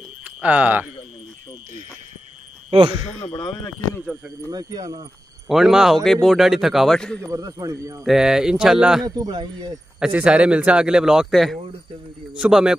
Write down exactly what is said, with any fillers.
ਹੁਣ मां हो गई बहुत डाड़ी थकावट ते इंशाल्लाह ਅਸੀਂ ਸਾਰੇ ਮਿਲਸਾਂ अगले ब्लॉग ते सुबह में